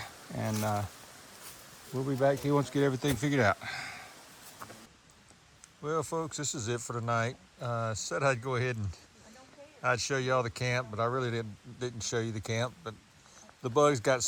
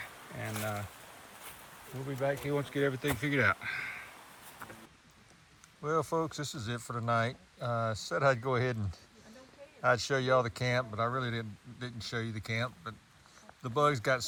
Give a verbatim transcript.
and uh, we'll be back here once we get everything figured out. Well, folks, this is it for tonight. Uh, said I'd go ahead and I'd show you all the camp, but I really didn't didn't show you the camp. But the bugs got